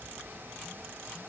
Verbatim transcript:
(no speech)